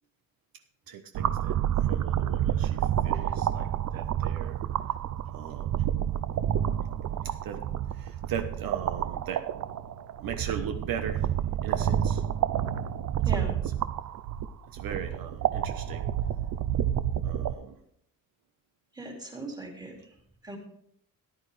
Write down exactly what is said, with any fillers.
takes things that feel other way, and she feels like that they're um, that that um, that makes her look better in a sense. So Yeah. it's, it's very um, interesting. Um, Yeah, it sounds like it. Um,